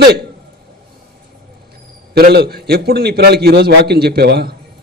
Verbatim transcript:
పిల్లలు ఎప్పుడు నీ పిల్లలకి ఈరోజు వాక్యం చెప్పావా?